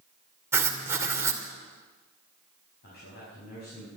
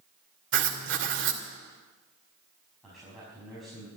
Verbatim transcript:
Actually, I got a nursing